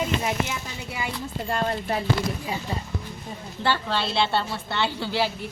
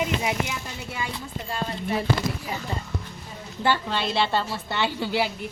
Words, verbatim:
झाली आता लगे आई मस्त गावाला चालली आता दाखवा आईला आता मस्त आईनं बॅग